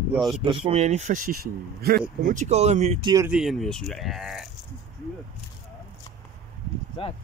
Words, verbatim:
Ja, dis bes kom jy nie visse sien. Moet jy al 'n gemuteerde een wees. So. Dat